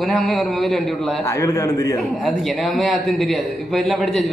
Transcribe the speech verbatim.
அம்மையை ஒரு மொபைல் வண்டி விடல அவளுக்கு தெரியாது, அது என்ன அம்மையாத்துன்னு தெரியாது. இப்ப எல்லாம் படிச்சாச்சு.